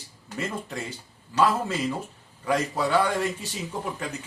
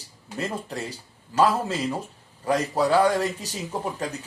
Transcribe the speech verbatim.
menos tres, más o menos raíz cuadrada de veinticinco, porque